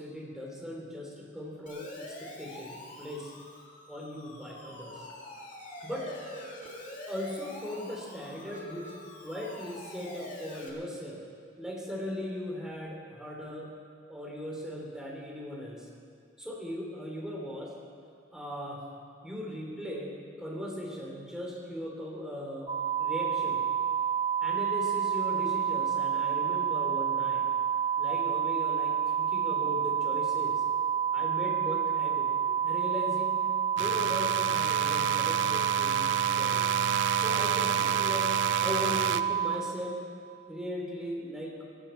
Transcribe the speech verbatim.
It doesn't just come from expectation placed on you by others, but also from the standard you quietly set up for yourself. Like suddenly you had harder or yourself than anyone else. So you, uh, your was uh, you replay conversation, just your co- uh, reaction, analysis your decisions. And I remember one night, like away, uh, like thinking about the choices I made month ago, realizing they weren't uh, even connected to each other. So I just feel like I want to myself brilliantly, like